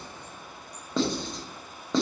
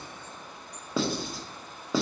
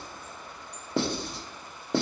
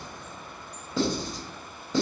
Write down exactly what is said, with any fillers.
(no speech)